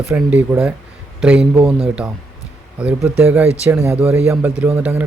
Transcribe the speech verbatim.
ഫ്രണ്ടിൽ കൂടെ ട്രെയിൻ പോകുന്നത് കേട്ടോ. അതൊരു പ്രത്യേക കാഴ്ചയാണ്. ഞാൻ അതുവരെ ഈ അമ്പലത്തിൽ വന്നിട്ട് അങ്ങനെ